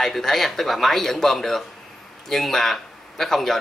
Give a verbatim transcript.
hai tư thế nha, tức là máy vẫn bơm được nhưng mà nó không dò